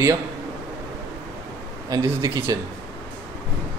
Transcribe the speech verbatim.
And this is the kitchen.